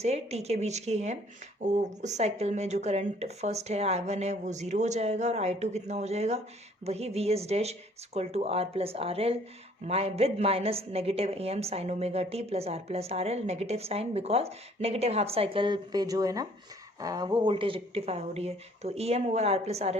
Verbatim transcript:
से टी के बीच की है, वो उस साइकिल में जो करंट फर्स्ट है आई वन है वो ज़ीरो हो जाएगा और आई टू कितना हो जाएगा, वही V S dash equal to are plus R L my with minus negative A M sine omega T plus are plus R L, negative sign because negative half cycle पे जो है ना वो वोल्टेज रेक्टिफाई हो रही है, तो E M over are plus R L